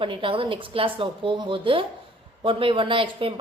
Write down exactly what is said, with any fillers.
பண்ணிட்டாங்க. Next class நம்ம போகும்போது ஒன் பை ஒன்னாக எக்ஸ்பிளைன்